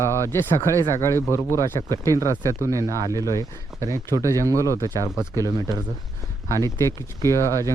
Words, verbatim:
जे सकाळी सकाळी भरपूर अशा कठीण रस्त्यातून आहे ना आलेलो आहे. कारण एक छोटं जंगल होतं चार पाच किलोमीटरचं आणि ते